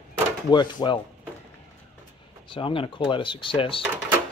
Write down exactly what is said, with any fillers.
worked well. So I'm going to call that a success.